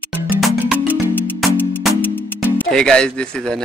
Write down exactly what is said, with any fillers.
Hey guys, this is Anand.